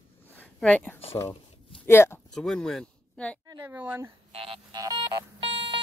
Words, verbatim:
Right. So. Yeah. It's a win-win. Right. And everyone.